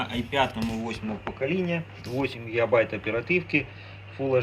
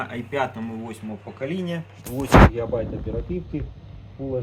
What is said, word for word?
ай п'ять восьмого покоління, двадцять гігабайт оперативки, Full